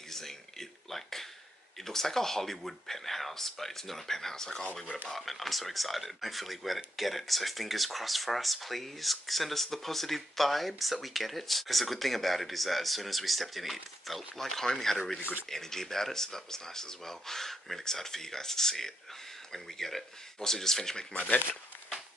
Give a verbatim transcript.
amazing. It like it looks like a Hollywood penthouse, but it's not a penthouse, like a Hollywood apartment. I'm so excited. Hopefully we're gonna get it. So fingers crossed for us, please. Send us the positive vibes that we get it. Because the good thing about it is that as soon as we stepped in, it felt like home. We had a really good energy about it, so that was nice as well. I'm really excited for you guys to see it when we get it. Also just finished making my bed.